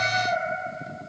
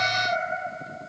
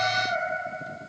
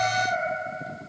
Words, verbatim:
(no speech)